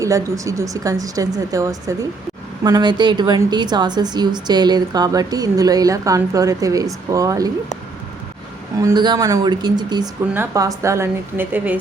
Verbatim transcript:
ఇలా juicy juicy consistency అయితే వస్తుంది. మనమైతే ఎటువంటి సాసెస్ యూస్ చేయలేదు కాబట్టి ఇందులో ఇలా కార్న్ఫ్లోర్ అయితే వేసుకోవాలి. ముందుగా మనం ఉడికించి తీసుకున్న పాస్తాలన్నిటిని అయితే వేసి